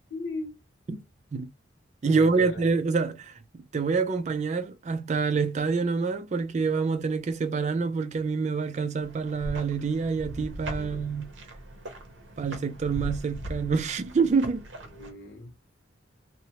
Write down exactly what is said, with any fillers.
Y yo voy a tener, o sea, te voy a acompañar hasta el estadio nomás porque vamos a tener que separarnos porque a mí me va a alcanzar para la galería y a ti para el sector más cercano. Mm.